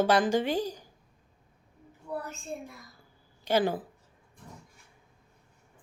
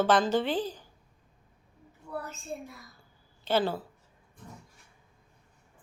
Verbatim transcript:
বান্ধবী বসে না কেন?